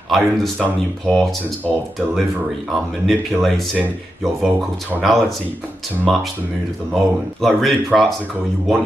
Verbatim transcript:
I understand the importance of delivery and manipulating your vocal tonality to match the mood of the moment. Like, really practical, you want